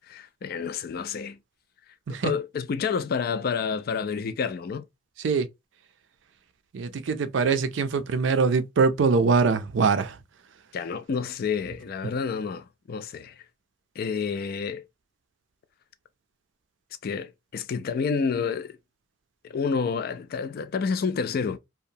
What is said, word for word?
Eh, no sé, no sé. O- Escucharlos para, para, para verificarlo, ¿no? Sí. ¿Y a ti qué te parece? ¿Quién fue primero, Deep Purple o Wara? Wara. Ya no, no sé, la verdad no, no, no sé. Eh, es que, es que también eh, uno, eh, ta- ta- tal vez es un tercero.